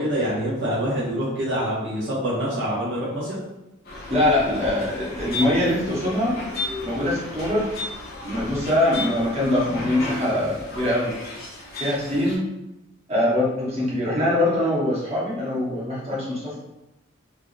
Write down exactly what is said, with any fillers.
كده يعني ينفع الواحد يروح كده على يصبر نفسه على بال ما يروح مصيف؟ لا لا الميه اللي بتقصدها موجوده في اكتوبر، بنبصها مكان ضخم فيه مساحه كبيره قوي فيها بسين، برضه بسين كبير. رحنا انا برضه انا واصحابي، انا وواحد صاحبي اسمه مصطفى،